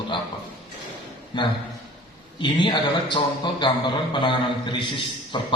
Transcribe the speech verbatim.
apa. Nah, ini adalah contoh gambaran penanganan krisis terpadu